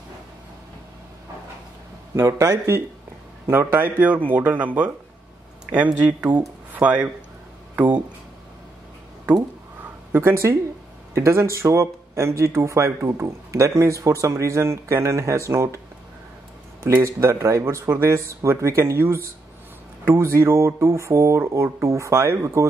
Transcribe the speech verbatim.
Now type now type your model number M G two five two two. You can see it doesn't show up M G two five two two. That means for some reason Canon has not placed the drivers for this, but we can use two zero, two four or two five because